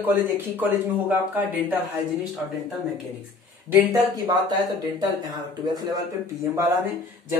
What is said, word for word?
College एक ही college में होगा आपका, डेंटल हाइजीनिस्ट और डेंटल मैकेनिक्स। डेंटल की बात आए तो डेंटल यहाँ ट्वेल्थ लेवल पे पीएम वाला में